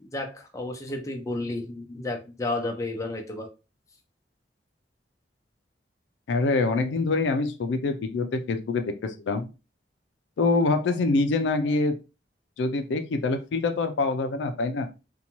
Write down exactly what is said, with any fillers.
যাক, অবশেষে তুই বললি। যাক, যাওয়া যাবে এবার হয়তোবা। হ্যাঁ রে, অনেকদিন ধরেই আমি ছবিতে ভিডিওতে ফেসবুকে দেখতেছিলাম। তো ভাবতেছি নিজে না গিয়ে যদি দেখি তাহলে ফিলটা তো আর পাওয়া যাবে না, তাই না?